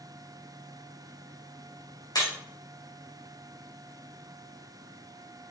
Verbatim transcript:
(no speech)